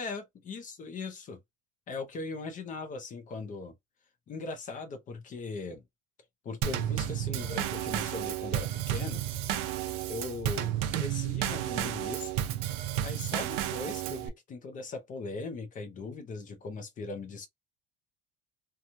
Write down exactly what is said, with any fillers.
É, isso, isso. É o que eu imaginava, assim, quando. Engraçado, porque por ter visto esse universo de videogame quando era pequeno, eu cresci imaginando isso. Aí só depois que eu vi que tem toda essa polêmica e dúvidas de como as pirâmides